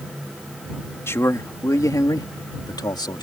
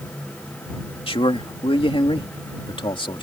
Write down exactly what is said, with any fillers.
Sure, will you, Henry? The tall soldier